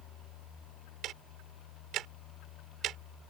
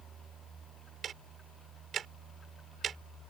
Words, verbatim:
(no speech)